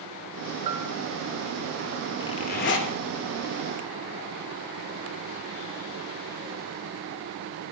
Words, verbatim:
(no speech)